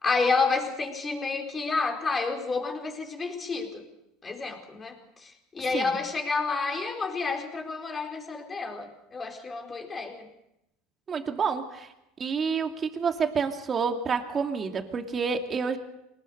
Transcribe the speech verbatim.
Aí ela vai se sentir meio que, ah, tá, eu vou, mas não vai ser divertido. Um exemplo, né? E aí ela vai Sim, chegar lá e é uma viagem pra comemorar o aniversário dela. Eu acho que é uma boa ideia. muito bom. E o que que você pensou para comida? Porque eu